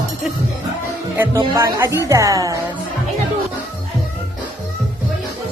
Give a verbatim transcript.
Ito pang Adidas.